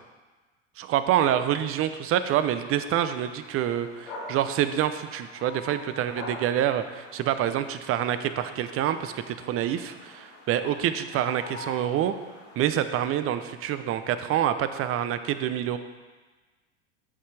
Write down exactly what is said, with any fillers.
Je crois pas en la religion, tout ça, tu vois, mais le destin, je me dis que, genre, c'est bien foutu, tu vois. Des fois, il peut t'arriver des galères. Je sais pas, par exemple, tu te fais arnaquer par quelqu'un parce que t'es trop naïf. Ben, ok, tu te fais arnaquer cent euros, mais ça te permet, dans le futur, dans quatre ans, à pas te faire arnaquer deux mille euros.